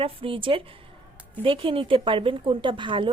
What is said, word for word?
ফ্রিজের দেখে নিতে পারবেন কোনটা ভালো